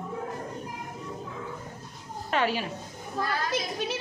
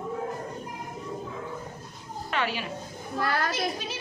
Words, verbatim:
आ रही है ना।